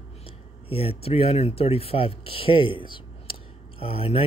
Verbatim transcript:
He had three hundred thirty-five Ks. Uh,